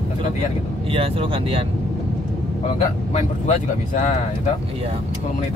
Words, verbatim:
suruh gantian gitu. Iya, suruh gantian. Kalau enggak main berdua juga bisa, gitu. Iya. sepuluh menit.